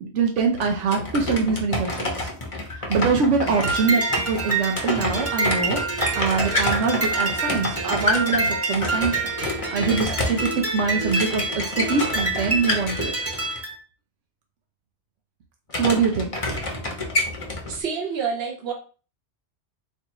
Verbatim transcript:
till tenth I have to study these many subjects. But there should be an option that, for example, now I know uh, that I'm not good at science. Uh, why would I study science? I should just take, pick my subject of expertise and then move on to it. So what do you think? Same here, like what